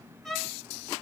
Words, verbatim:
(no speech)